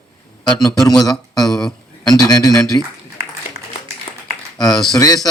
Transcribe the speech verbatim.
காட்டின பெருமை தான். நன்றி நன்றி நன்றி சுரேஷ்.